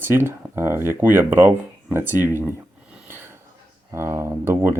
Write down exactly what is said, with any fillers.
ціль, яку я брав на цій війні. Доволі